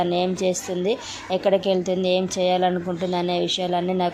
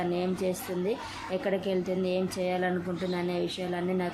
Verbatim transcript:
ఏం చేస్తుంది, ఎక్కడికి వెళ్తుంది, ఏం చేయాలనుకుంటుంది అనే విషయాలన్నీ నాకు